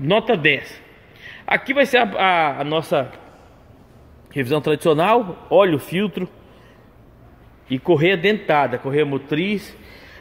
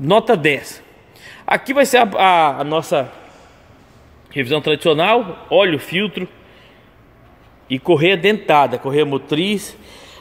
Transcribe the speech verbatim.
nota dez. Aqui vai ser a, a, a nossa revisão tradicional: óleo, filtro e correia dentada, correia motriz.